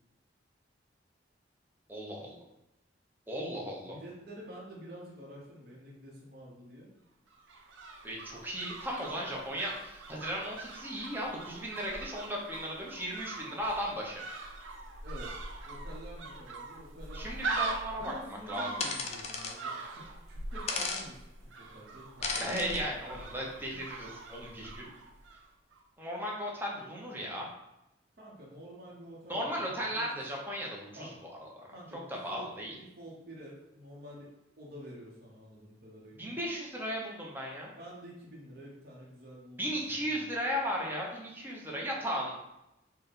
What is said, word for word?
Allah Allah. Allah Allah. Biletleri ben de birazcık araştırdım. Benim de gidesim vardı diye. E, çok iyi. Tam o zaman Japonya. Haziran on sekizi iyi ya. dokuz bin lira gidiş, on dört bin lira dönüş, yirmi üç bin lira adam başı. Evet. Oteller mi? Şimdi bir daha bakmak lazım. Yani onu da deliririz on beş gün. Normal bir otel bulunur ya. Kanka normal bir otel. Normal oteller de Japonya'da ucuz bu arada. Kanka, çok da pahalı değil. Default bir ev. Normal bir oda veriyor sana anladığım kadarıyla. bin beş yüz liraya buldum ben ya. Ben de iki bin liraya bir tane güzel buldum. bin iki yüz liraya var ya. bin iki yüz lira yatağın.